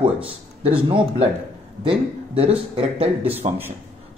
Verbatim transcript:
backwards, there is no blood, then there is erectile dysfunction.